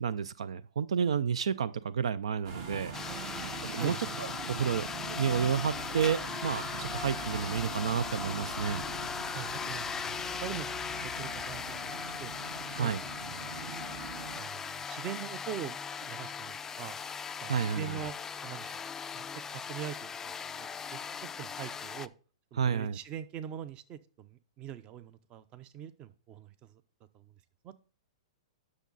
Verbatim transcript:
なんですかね、ほんとにあのにしゅうかんとかぐらい前なので、はい。もうちょっとお風呂にお湯を張って、まあ、ちょっと入ってみるのもいいのかなって思いますね。はい、あと、他にもできるパターンとして、その、はい。自然の音を流したりとか、あの、はいはいはい。自然の、あ、なんでしょう、ま、ちょっとパッと見られてるかもしれないですけど、景色の背景を、ちょっとはいはい。より自然系のものにして、ちょっとみ緑が多いものとかを試してみるっていうのも方法の一つだと思うんですけど、ま